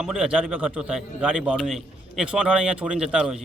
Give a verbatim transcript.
આમાં હજાર રૂપિયા ખર્ચો થાય ગાડી ભાડું નહીં એકસો આઠ વાળા અહીંયા છોડીને જતા રહે છે.